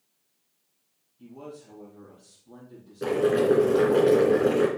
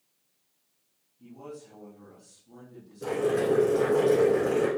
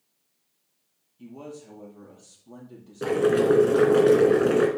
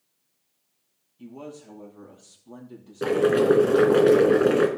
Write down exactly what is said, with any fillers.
He was, however, a splendid disciplinarian.